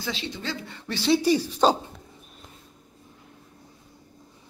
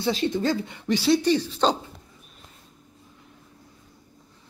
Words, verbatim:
Essa shit, we, have, we say this, stop.